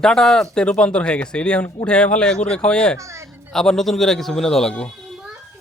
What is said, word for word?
ডাটাতে রূপান্তর হয়ে গেছে, এটি এখন উঠে ফেলে গরুরে খাওয়াইয়ে আবার নতুন করে কিছু বুনে দেওয়া লাগবো।